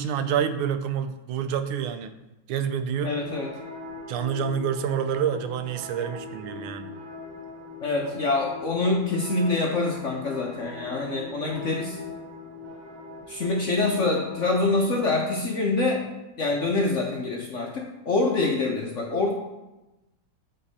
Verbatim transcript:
içine acayip böyle kımıldatıyor yani. Cezbediyor. Evet evet. Canlı canlı görsem oraları acaba ne hissederim hiç bilmiyorum yani. Evet ya onu kesinlikle yaparız kanka zaten ya. Hani ona gideriz. Düşünmek şeyden sonra Trabzon'dan sonra da ertesi günde yani döneriz zaten Giresun'a artık. Ordu'ya gidebiliriz bak. Or